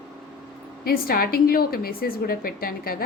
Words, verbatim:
నేను స్టార్టింగ్లో ఒక మెసేజ్ కూడా పెట్టాను కదా,